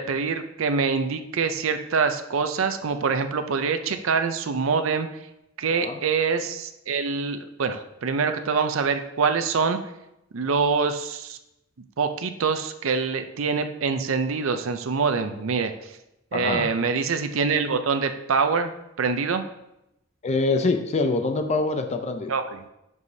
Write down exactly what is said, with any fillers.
pedir que me indique ciertas cosas, como por ejemplo, podría checar en su módem qué es el... Bueno, primero que todo vamos a ver cuáles son los poquitos que le tiene encendidos en su módem. Mire, eh, me dice si tiene el botón de power prendido. Eh, sí, sí, el botón de power está prendido. Ok.